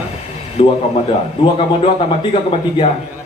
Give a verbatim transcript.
dua koma dua, dua koma dua tambah tiga koma tiga